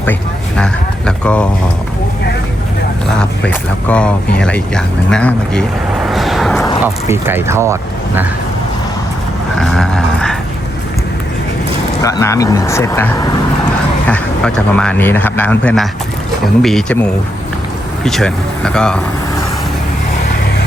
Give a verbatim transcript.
เป็ดนะแล้วก็ลาบเป็ดแล้วก็มีอะไรอีกอย่างหนึ่งนะเมื่อกี้ออกปีไก่ทอดนะอ่าก็น้ำอีกหนึ่งเซตนะค่ะก็จะประมาณนี้นะครับนะเพื่อนๆนะเดี๋ยวน้องบีเจหมูพี่เฉินแล้วก็